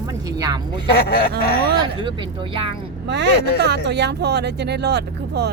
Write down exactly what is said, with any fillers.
มันสิหยามบ่จักถือเป็นตัวอย่างไม่มันต้องเอาตัวอย่างพอแล้วจะได้รอดคือพอ